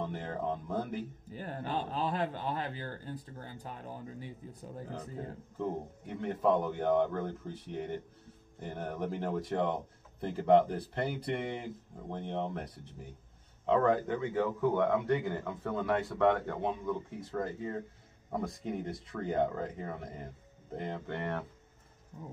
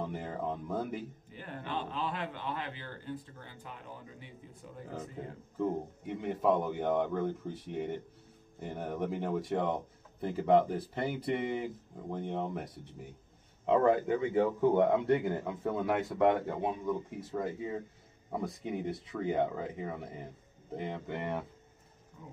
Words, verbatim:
on there on Monday. Yeah, and I'll, I'll have I'll have your Instagram title underneath you so they can okay, see it. Cool. Give me a follow, y'all. I really appreciate it. And uh, let me know what y'all think about this painting when y'all message me. All right, there we go. Cool. I'm digging it. I'm feeling nice about it. Got one little piece right here. I'm going to skinny this tree out right here on the end. Bam, bam.